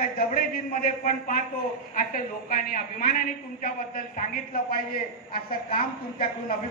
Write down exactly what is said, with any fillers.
जबडेजींमध्ये पण पाहतो असं लोकांनी अभिमानाने तुमच्याबद्दल सांगितलं पाहिजे, असं काम तुमच्याकडून